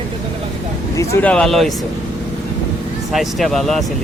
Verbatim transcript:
লিচুটা ভালো হয়েছে, সাইজটা ভালো আছে।